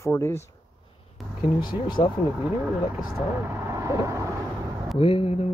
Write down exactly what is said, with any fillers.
forties. Can you see yourself in the video? You're like a star. Wait,